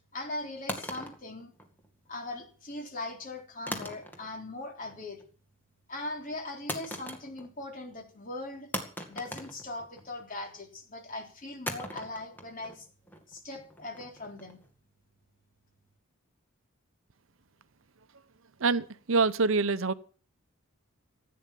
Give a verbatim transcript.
And I realized something our feels lighter, calmer, and more aware. And rea- I realized something important that world doesn't stop without gadgets, but I feel more alive when I s- step away from them. And you also realize how